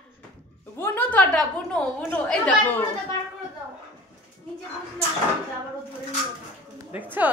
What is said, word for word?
বুনু তোটা বুনু বুনু এই দেখো দেখছো